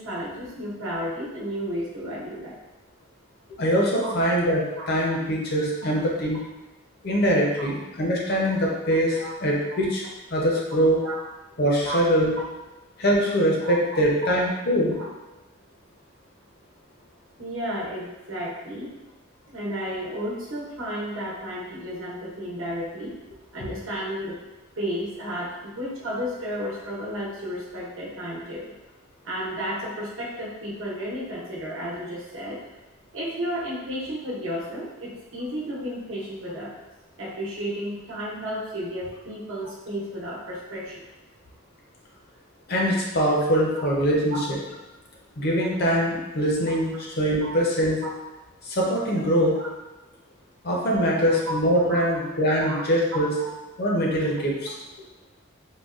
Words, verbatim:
challenges, new priorities, and new ways to value life. I also find that time teaches empathy indirectly, understanding the pace at which others grow or struggle helps you respect their time too. Yeah, exactly. And I also find that time teaches empathy indirectly. Understanding the pace at which others grow or struggle helps you respect their time too. And that's a perspective people rarely consider, as you just said. If you are impatient with yourself, it's easy to be impatient with others. Appreciating time helps you give people space without frustration. And it's powerful for relationship. Giving time, listening, showing presence, supporting growth often matters more than grand gestures or material gifts.